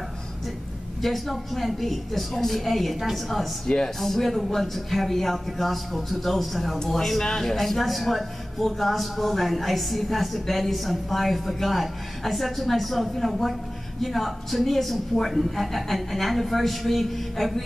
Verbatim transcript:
There's no plan B. There's yes. only A, and that's us. Yes. And we're the ones to carry out the gospel to those that are lost. Amen. Yes. And that's what full gospel, and I see Pastor Betty's on fire for God. I said to myself, you know, what, you know, to me it's important. A, a, an anniversary, every